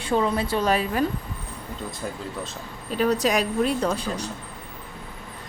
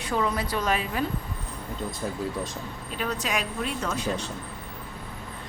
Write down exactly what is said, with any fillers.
শোরুমে চলে আসবেন। এটা হচ্ছে এক ভরি দশ আনা। এটা হচ্ছে এক ভরি দশ আনা।